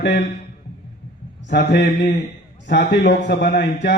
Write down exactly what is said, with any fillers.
પટેલ સાથે એમની સાથી લોકસભાના ઇન્ચાર્જ